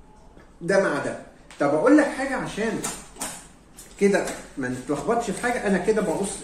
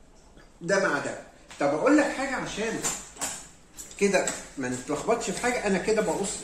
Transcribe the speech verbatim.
ده مع ده. طب اقول لك حاجه عشان كده ما نتلخبطش في حاجه، انا كده بقص